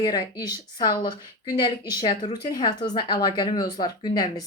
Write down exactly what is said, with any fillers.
iş, sağlıq, gündəlik iş həyatı, rutin həyatınızla əlaqəli mövzular gündəmimizdə.